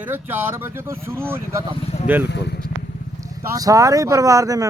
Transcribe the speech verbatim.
ਚਾਰ ਵਜੇ ਤੋਂ ਸ਼ੁਰੂ ਹੋ ਜਾਂਦਾ ਕੰਮ। ਬਿਲਕੁਲ, ਸਾਰੇ ਪਰਿਵਾਰ ਦੇ